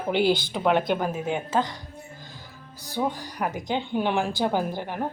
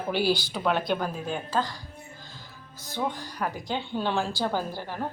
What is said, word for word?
ಹುಳಿ ಎಷ್ಟು ಬಳಕೆ ಬಂದಿದೆ ಅಂತ. ಸೊ ಅದಕ್ಕೆ ಇನ್ನು ಮಂಚ ಬಂದರೆ ನಾನು